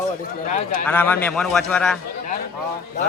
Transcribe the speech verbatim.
અને અમારા મહેમાન વાંચવાળા